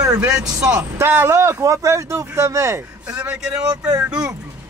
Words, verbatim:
Sorvete só. Tá louco? Um upper duplo também. Você vai querer um upper duplo.